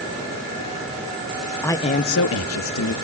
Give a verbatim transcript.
I am so anxious to meet